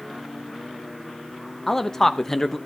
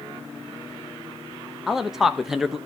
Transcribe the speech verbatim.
I'll have a talk with Hendrik